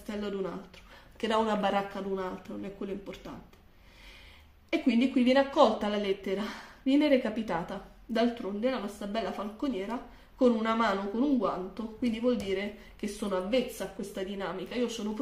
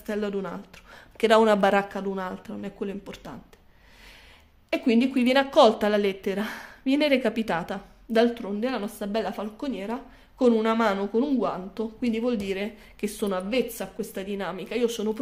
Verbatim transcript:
castello ad un altro, che da una baracca ad un'altra, non è quello importante. E quindi qui viene accolta la lettera, viene recapitata. D'altronde la nostra bella falconiera con una mano, con un guanto, quindi vuol dire che sono avvezza a questa dinamica. Io sono